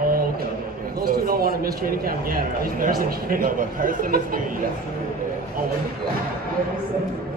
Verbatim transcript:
Oh, okay, okay, okay. Those so two don't want to miss training camp again, or at least Harrison. No, but Harrison is here yesterday. Oh, yeah.